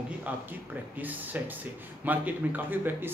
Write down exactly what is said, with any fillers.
होगी आपकी practice set से। मार्केट में काफ़ी प्रैक्टिस